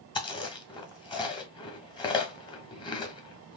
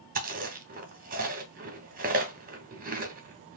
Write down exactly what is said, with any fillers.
(no speech)